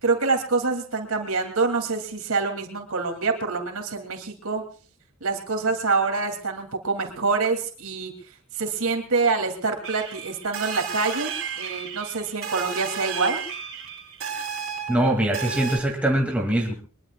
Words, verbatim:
Creo que las cosas están cambiando, no sé si sea lo mismo en Colombia, por lo menos en México las cosas ahora están un poco mejores y se siente al estar plati- estando en la calle, eh, no sé si en Colombia sea igual. No, mira que siento exactamente lo mismo.